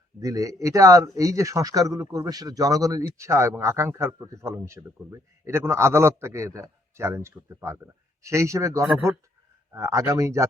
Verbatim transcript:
দিলে এটা আর এই যে সংস্কারগুলো করবে সেটা জনগণের ইচ্ছা এবং আকাঙ্ক্ষার প্রতিফলন হিসেবে করবে, এটা কোনো আদালত তাকে এটা চ্যালেঞ্জ করতে পারবে না। সেই হিসেবে গণভোট আগামী জাতীয়